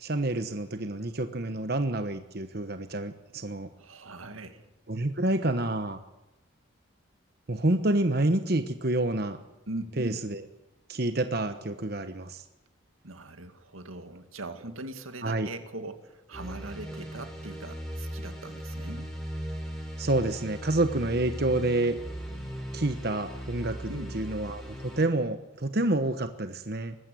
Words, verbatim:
シャネルズの時のにきょくめのランナウェイっていう曲がめちゃその、はい。どれくらいかな。もう本当に毎日聴くようなペースで聴いてた記憶があります。なるほど。じゃあ本当にそれだけはい。こうハマられてたっていうか、好きだったんですね。そうですね、家族の影響で聴いた音楽っうん。ていうのは、とてもとても多かったですね。